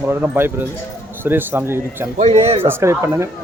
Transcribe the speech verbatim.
உங்களோட பயப்படுறது Suresh Ramji YouTube channel subscribe பண்ணுங்கள்.